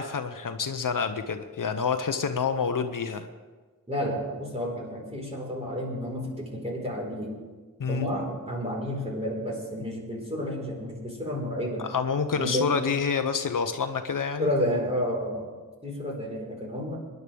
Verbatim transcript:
عارفها من خمسين سنة قبل كده، يعني هو تحس إن هو مولود بيها. لا لا، بص هقول لك على حاجه، في اشاعه طلع عليهم ان هم في التكنيكاليتي عاليين. هم امم. عند عاليين خلي بالك، بس مش بالصوره اللي احنا شايفينها، مش بالصوره المرعبه. أو ممكن الصورة دي هي بس اللي واصلة لنا كده يعني. صوره زي اه اه دي صوره زي لكن هم